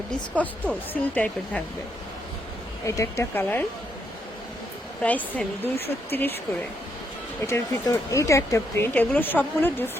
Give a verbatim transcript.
Discuss তো seal টাইপের থাকবে। এটা একটা কালার, প্রাইস সেম দুইশো তিরিশ করে। এটার ভিতর এইটা একটা প্রিন্ট, এগুলো সবগুলো ডিফারেন্ট।